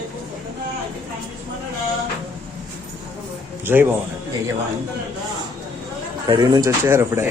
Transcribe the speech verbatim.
జై భవాని. జై భవాని. కడిగి నుంచి వచ్చారు ఇప్పుడే.